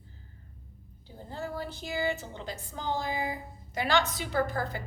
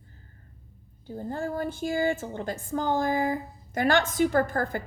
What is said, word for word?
Do another one here. It's a little bit smaller. They're not super perfect